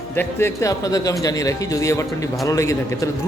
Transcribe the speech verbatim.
দেখতে দেখতে আপনাদেরকে আমি জানিয়ে রাখি, যদি অ্যাপার্টমেন্টটি ভালো লেগে থাকে তাহলে